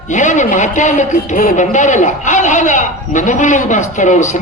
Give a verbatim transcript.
ಏನು ಮಾತಾಡ್ಲಿಕ್ಕೆ ಹೇಳಿ ಬಂದಾರಲ್ಲ, ಮನಗುಳಿ ಮಾಸ್ತರ್ ಅವ್ರ